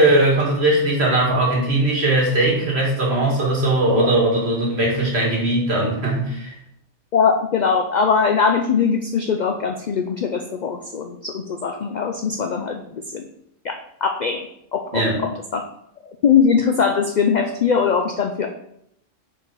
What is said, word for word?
Äh, konzentrierst du dich dann auf argentinische Steak-Restaurants oder so oder, oder, oder du wechselst dein Gebiet dann? Ja, genau. Aber in Argentinien gibt es bestimmt auch ganz viele gute Restaurants und, und so Sachen. Aber das muss man dann halt ein bisschen ja, abwägen, ob, ob, Ja. ob das dann irgendwie interessant ist für ein Heft hier oder ob ich dann für